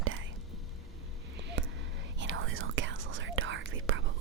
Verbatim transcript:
day. You know, these old castles are dark. They probably